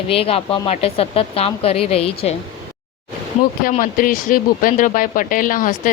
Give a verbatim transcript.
વેગ આપવા માટે સતત કામ કરી રહી છે. મુખ્યમંત્રી શ્રી ભૂપેન્દ્રભાઈ પટેલના હસ્તે